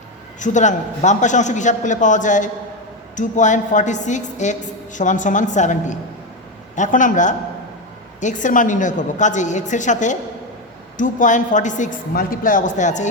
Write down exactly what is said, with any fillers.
সুতরাং বাম পাশে অংশ হিসাব করলে পাওয়া যায় two point forty six x সমান সমান সেভেন্টি। এখন আমরা এক্সের মান নির্ণয় করব। কাজেই এক্সের সাথে two point forty six multiply অবস্থায় আছে।